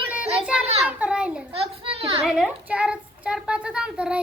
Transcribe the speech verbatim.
चारच अंतर राहिलं चार पाचच अंतर राहिलं.